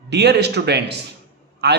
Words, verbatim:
Dear students,